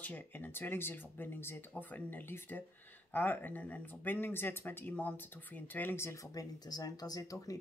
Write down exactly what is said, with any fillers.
je in een tweelingzielverbinding zit of in een liefde, uh, in een, een verbinding zit met iemand. Het hoeft geen tweelingzielverbinding te zijn. Dat zit toch niet